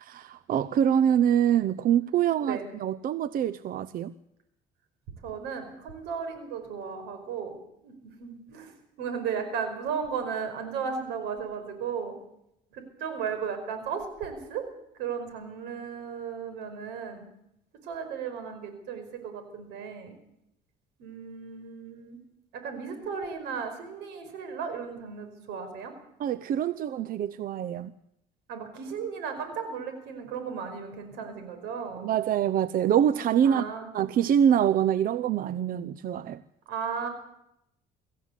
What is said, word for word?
어, 그러면은 공포 영화 중에 네. 어떤 거 제일 좋아하세요? 저는 컨저링도 좋아하고, 근데 약간 무서운 거는 안 좋아하신다고 하셔가지고, 그쪽 말고 약간 서스펜스? 그런 장르면은 추천해드릴 만한 게 좀 있을 것 같은데, 음, 약간 미스터리나 심리 스릴러 이런 장르도 좋아하세요? 아, 네, 그런 쪽은 되게 좋아해요. 아, 막 귀신이나 깜짝 놀래키는 그런 것만 아니면 괜찮으신 거죠? 맞아요, 맞아요. 너무 잔인한 아, 귀신 나오거나 이런 것만 아니면 좋아요. 아,